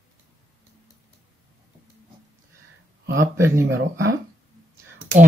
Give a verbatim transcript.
Rappel numéro un.